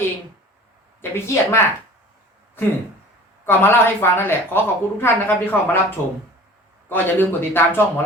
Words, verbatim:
เองอย่าไปเครียดมากก็มาเล่าให้ฟังนั่นแหละขอขอบคุณทุกท่านนะครับที่เข้ามารับชมก็อย่าลืมกดติดตามช่องหมอ